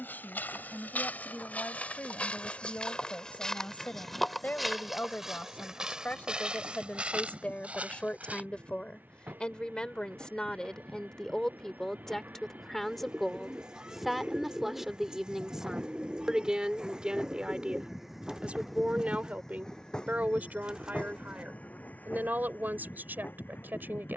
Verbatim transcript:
and grew up to be the large tree under which the old folks are now sitting. There lay the elder blossom, as fresh as if it had been placed there but a short time before, and Remembrance nodded, and the old people, decked with crowns of gold, sat in the flush of the evening sun. Again and again at the idea. As with Bourne now helping, the barrel was drawn higher and higher, and then all at once was checked by catching again.